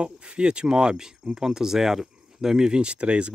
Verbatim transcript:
Fiat Mobi um ponto zero dois mil e vinte e três